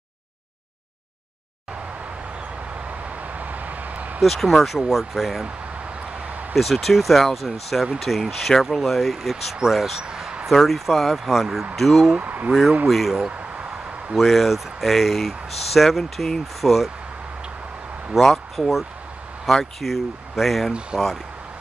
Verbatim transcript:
This commercial work van is a two thousand seventeen Chevrolet Express thirty-five hundred dual rear wheel with a seventeen foot Rockport Hi-Q van body.